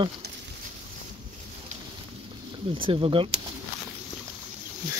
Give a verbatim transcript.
קבל צבע גם.